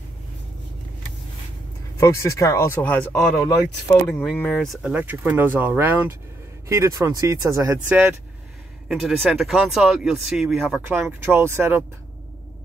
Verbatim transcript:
Folks, this car also has auto lights, folding wing mirrors, electric windows all around, heated front seats as I had said. Into the center console, you'll see we have our climate control set up.